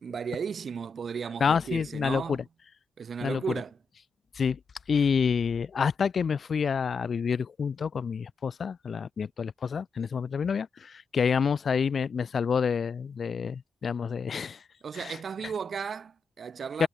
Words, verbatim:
variadísimo, podríamos No, sí, es decirse, una locura, ¿no? Es una una locura. locura. Sí, y hasta que me fui a, a vivir junto con mi esposa, la- mi actual esposa, en ese momento mi novia, que digamos ahí me, me salvó de, de, digamos, de... O sea, estás vivo acá, eh, charlando.